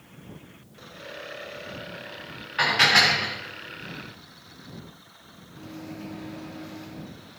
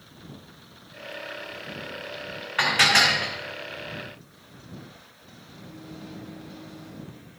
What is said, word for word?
(no speech)